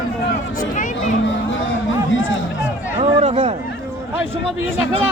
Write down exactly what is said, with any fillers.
Ahora acá. Ay, somos bien